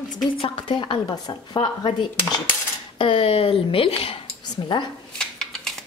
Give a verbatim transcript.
تبغي تقطيع البصل، فغادي نجيب آه الملح، بسم الله،